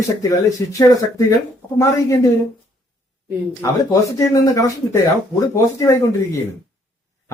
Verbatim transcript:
ശക്തികൾ അല്ലെ ശിക്ഷയുടെ ശക്തികൾ അപ്പൊ മാറിയിരിക്കേണ്ടി വരും. അവര് പോസിറ്റീവിൽ നിന്ന് കണക്ഷൻ കിട്ടുക, കൂടുതൽ പോസിറ്റീവ് ആയിക്കൊണ്ടിരിക്കുകയാണ്.